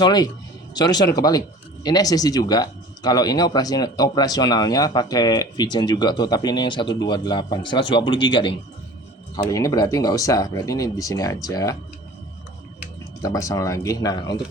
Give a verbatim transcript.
Sorry, sorry sorry kebalik. Ini S S D juga. Kalau ini operasi operasionalnya pakai Vision juga tuh, tapi ini yang seratus dua puluh delapan, seratus dua puluh giga ding. Kalau ini berarti nggak usah, berarti ini di sini aja. Kita pasang lagi. Nah, untuk